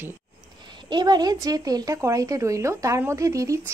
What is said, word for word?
এবারে যে তেলটা কড়াইতে রইল তার মধ্যে দিয়ে দিচ্ছি